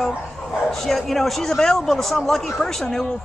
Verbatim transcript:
She, you know, she's available to some lucky person who will